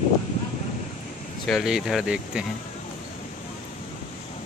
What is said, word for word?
चलिए इधर देखते हैं।